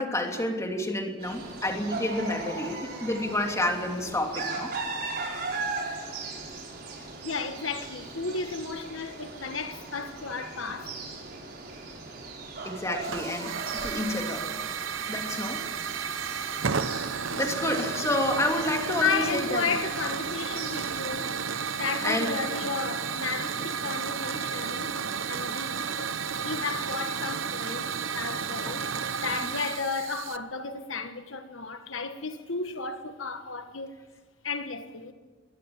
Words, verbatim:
culture and tradition and you know identity and the memory that we're gonna share in this topic. You know, Yeah, exactly. Food is emotional, it connects us to our past. exactly, and to each other. That's no. That's good. So I would like to also I say that, enjoyed the conversation with you. That was and a, a majestic conversation, and we, we have got some points as well. That whether a hot dog is a sandwich or not, life is too short to uh, argue endlessly.